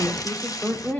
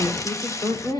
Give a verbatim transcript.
This is so